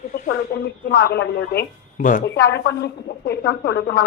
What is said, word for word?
तिथे ठेवले होते, मिस्त्री मागे लागले होते. त्याच्या आधी पण मी तिथे स्टेशन ठेवले होते.